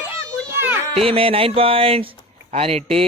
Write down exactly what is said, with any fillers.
team है nine points आणि team